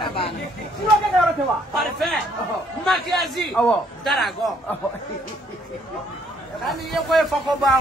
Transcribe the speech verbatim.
Suka ka tewa. Parfait. Makiazi. Awo. Darago. Ani yeko e fako ba